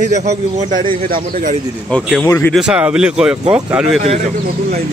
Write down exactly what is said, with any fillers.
দেখক মই ডাইৰেক্ট সেই দামতে গাড়ী দি দিম। ওকে মোৰ ভিডিও চাই বুলি কক আৰু এইটো নতুন লাইন